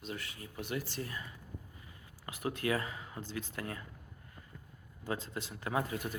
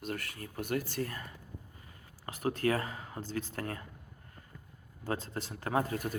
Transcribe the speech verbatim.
в зручній позиції. Ось тут є от з відстані двадцять сантиметрів, тут